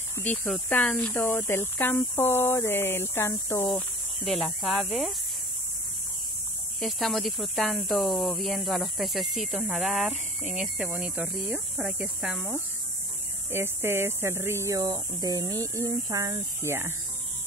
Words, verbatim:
disfrutando del campo, del canto de las aves. Estamos disfrutando viendo a los pececitos nadar en este bonito río. Por aquí estamos. Este es el río de mi infancia.